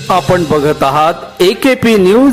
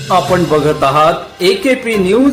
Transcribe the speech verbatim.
आपण बघत आहात एकेपी न्यूज.